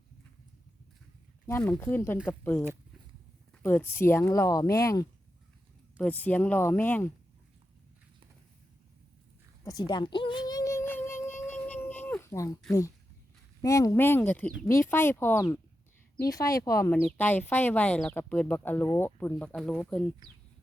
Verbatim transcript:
ย่ามมื้อคืนเพิ่นก็เปิดเปิดเสียงหล่อแม่งเปิดเสียงหล่อแม่งก็สิดังอิ้งอิ้งอิ้งอิ้งอิ้งอิ้งอิ้งอิ้งอิ้งอิ้งอย่างนี่แม่งแม่งก็ถือมีไฟพร้อมมีไฟพร้อมมันนี่ไต่ไฟไว้แล้วก็เปิดบักอะโลปุ่นบักอะโลเพิ่น